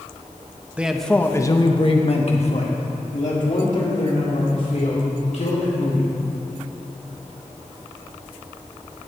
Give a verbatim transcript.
They had fought as only brave men can fight. They left one-third of their number on the field, killed and wounded.